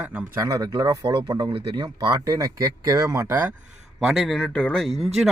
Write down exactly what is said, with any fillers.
நம்ம சேனலை ரெகுலராக ஃபாலோ பண்ணுறவங்களுக்கு தெரியும், பாட்டே நான் கேட்கவே மாட்டேன். வண்டி நின்றுட்டு இருக்கல இன்ஜின்